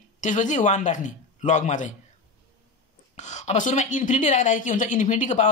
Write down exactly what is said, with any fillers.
त्यसपछि वान राख्ने लगमा चाहिँ। अब सुरुमा इन्फिनिटी राख्दाखेरि के हुन्छ, इन्फिनिटीको पावर